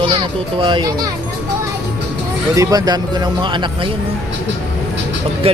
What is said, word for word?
Wala natutuwa yun. O diba, dami ko ng mga anak ngayon, no? Pag